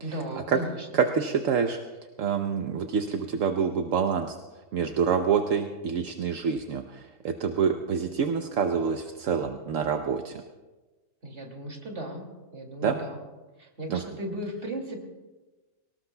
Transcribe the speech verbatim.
Да, А как, конечно. как ты считаешь, ам, вот если бы у тебя был бы баланс между работой и личной жизнью, это бы позитивно сказывалось в целом на работе? Я думаю, что да. Я думаю, Да? да. Мне Потому кажется, что ты бы, в принципе